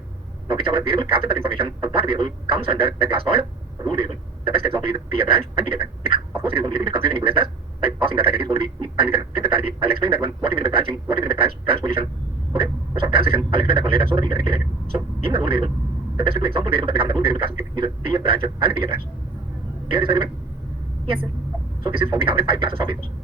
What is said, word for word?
Now, whichever variable captures that information, that variable comes under the class called rule variable. The best example is P A branch and P A branch. Of course, it is going to be a little bit confusing in today's class. Like passing that identity is going to be, and we can get the clarity. I'll explain that one. What is in the branching? What is in the trans transposition? Okay, so transition. I'll explain that one later so that we can clear it. So, in the rule variable, the best example variable that we have in the rule variable class is P A branch and P A branch. Clear this, everyone? Yes, sir. So, this is how we have five classes of variables.